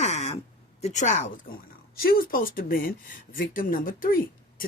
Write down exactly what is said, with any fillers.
time the trial was going on. She was supposed to have been victim number three.